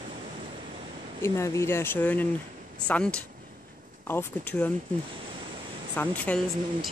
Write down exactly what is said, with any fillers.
immer wieder schönen Sand aufgetürmten Sandfelsen und